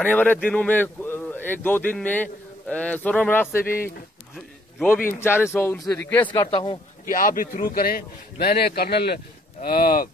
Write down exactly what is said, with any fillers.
आने वाले दिनों में एक दो दिन में सोनमनाथ से भी जो भी इंचार्ज हो उनसे रिक्वेस्ट करता हूं कि आप भी थ्रू करें। मैंने कर्नल